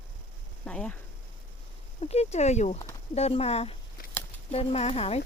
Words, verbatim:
ไหนอะเมื่อกี้เจออยู่เดินมาเดินมาหาไม่